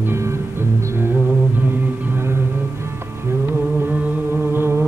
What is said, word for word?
until he met you.